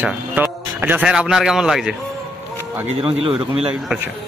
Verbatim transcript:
আচ্ছা তো আচ্ছা স্যার আপনার কেমন লাগছে? আগে যেরকম ছিল ওইরকমই লাগছে। আচ্ছা